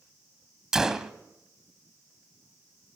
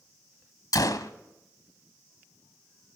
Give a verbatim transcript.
(no speech)